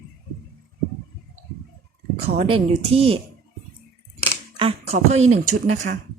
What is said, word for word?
ขอเด่นอยู่ที่อ่ะขอเพิ่มอีกหนึ่งชุดนะคะ